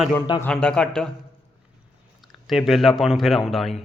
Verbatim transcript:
ਜੁੰਟਾਂ ਖਾਂਦਾ ਘੱਟ ਅਤੇ ਬਿੱਲ ਆਪਾਂ ਨੂੰ ਫਿਰ ਆਉਂਦਾ ਨਹੀਂ।